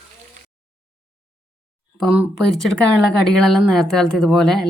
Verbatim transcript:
അപ്പം പൊരിച്ചെടുക്കാനുള്ള കടികളെല്ലാം നേരത്തെ കാലത്ത് ഇതുപോലെ